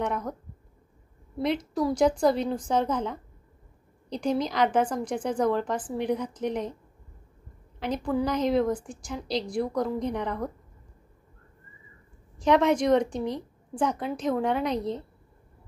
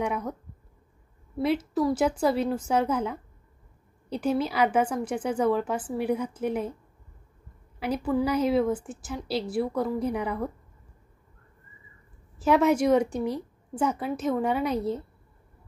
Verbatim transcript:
आहोत. मीठ तुमच्या चवीनुसार घाला. इथे मी अर्धा चमच्याच्या जवळपास मीठ घातलेलं आहे आणि पुन्हा हे व्यवस्थित छान एकजीव करून घेणार आहोत. ह्या भाजीवरती मी झाकण ठेवणार नाहीये.